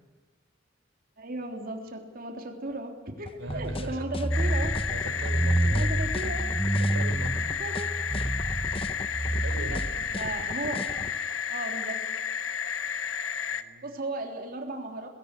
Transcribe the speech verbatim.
ايوه بالظبط، شط طب ما انت شطور اهو. ما انا طب ما انت شطور اهو. انا بختار المنطق ما انت شطور اهو. بختار المنطق. حلو ده. بص آه هو اه بالظبط. بص هو ال- الاربع مهارات